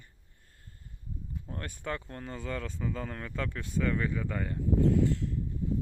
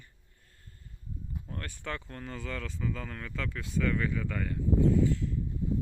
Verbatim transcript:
Ось так воно зараз на даному етапі все виглядає.